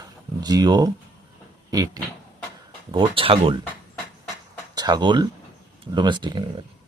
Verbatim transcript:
জিও এটি। গোট ছাগল, ছাগল ডোমেস্টিক অ্যানিমেল।